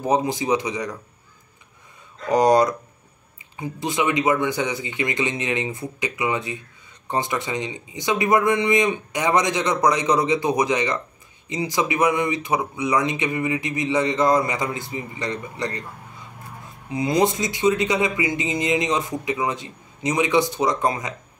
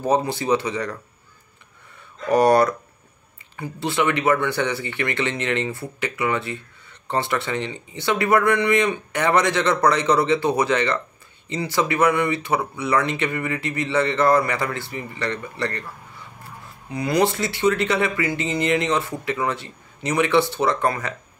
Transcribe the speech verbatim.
बहुत मुसीबत हो जाएगा। और दूसरा भी डिपार्टमेंट्स है जैसे कि chemical engineering, food technology, construction engineering, इन सब डिपार्टमेंट में एवरेज अगर पढ़ाई करोगे तो हो जाएगा। इन सब डिपार्टमेंट में भी थोड़ा लर्निंग कैपेबिलिटी भी लगेगा और मैथमेटिक्स भी लगेगा। मोस्टली थियोरिटिकल है प्रिंटिंग इंजीनियरिंग और फूड टेक्नोलॉजी, न्यूमेरिकल्स थोड़ा कम है।